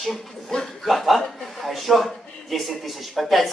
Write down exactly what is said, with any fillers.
Вот гад, а? А еще десять тысяч по пять.